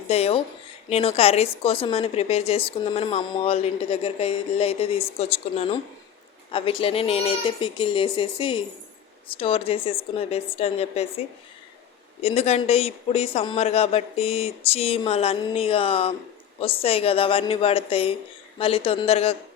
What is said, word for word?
పెద్దయో నేను కర్రీస్ కోసం అని ప్రిపేర్ చేసుకుందామని మా అమ్మ వాళ్ళ ఇంటి దగ్గరికి వెళ్ళి అయితే తీసుకొచ్చుకున్నాను. అవి ఇట్లనే నేనైతే పికిల్ చేసేసి స్టోర్ చేసేసుకున్నది బెస్ట్ అని చెప్పేసి. ఎందుకంటే ఇప్పుడు ఈ సమ్మర్ కాబట్టి చీమలు అన్నీగా వస్తాయి కదా, అవన్నీ పడతాయి. మళ్ళీ తొందరగా